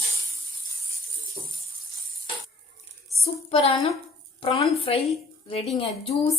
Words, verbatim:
சூப்பரான PRAN fry ரெடிங்க. Juice